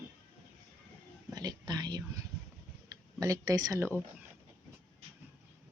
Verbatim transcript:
Balik tayo. Balik tayo sa loob.